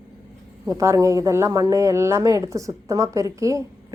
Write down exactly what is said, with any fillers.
இங்கே பாருங்கள், இதெல்லாம் மண் எல்லாமே எடுத்து சுத்தமாக பெருக்கி